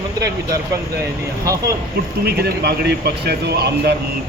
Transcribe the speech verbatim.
मंत्र्याक विचारपाक जाय न्ही हांव पूण तुमी कितें मागणी पक्षाचो आमदार म्हणून